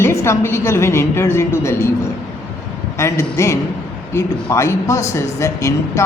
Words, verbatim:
left umbilical vein enters into the liver and then it bypasses the entire